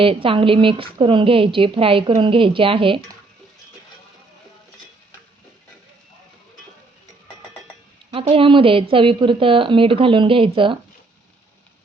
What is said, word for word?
चांगली मिक्स करून घ्यायची, फ्राय करून घ्यायची आहे. आता यामध्ये चवीपुरतं मीठ घालून घ्यायचं.